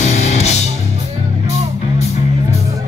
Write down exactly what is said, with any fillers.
(no speech)